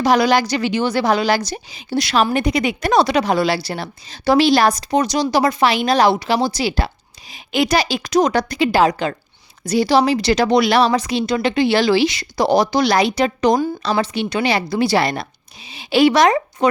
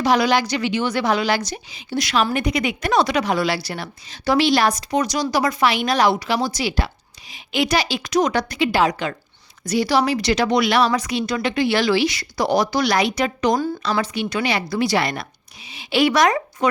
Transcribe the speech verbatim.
ভালো লাগছে, ভিডিওসে ভালো লাগছে, কিন্তু সামনে থেকে দেখতে না অতটা ভালো লাগছে না। তো আমি লাস্ট পর্যন্ত আমার ফাইনাল আউটকাম হচ্ছে এটা এটা একটু ওটার থেকে ডার্কার। যেহেতু আমি যেটা বললাম আমার স্কিন টোনটা একটু ইয়েলোইশ, তো অত লাইটার টোন আমার স্কিন টোনে একদমই যায় না। এইবার